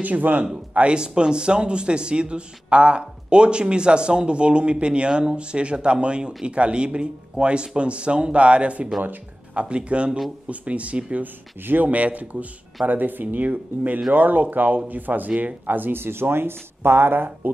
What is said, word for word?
incentivando a expansão dos tecidos, a otimização do volume peniano, seja tamanho e calibre, com a expansão da área fibrótica, aplicando os princípios geométricos para definir o melhor local de fazer as incisões para o